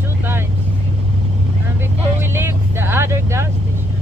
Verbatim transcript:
two times. And before we leave the other gas station.